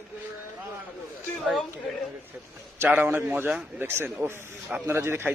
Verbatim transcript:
চাটা অনেক মজা দেখছেন। ওফ, আপনারা যদি খাই